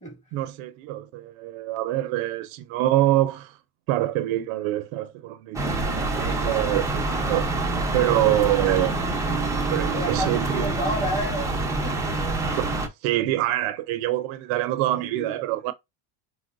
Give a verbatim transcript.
No sé, tío. eh, a ver, eh, si no. Claro, es que vi, claro, es que estoy con un niño chiquito, pero. Pero yo qué sé, tío. Sí, tío. A ver, eh, llevo comiendo italiano toda mi vida, ¿eh? Pero claro.